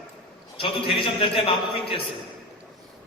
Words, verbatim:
저도 대리점 될 때 마음 뿌잉 됐어요.